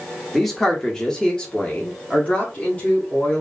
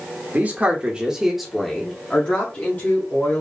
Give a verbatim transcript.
These cartridges, he explained, are dropped into oil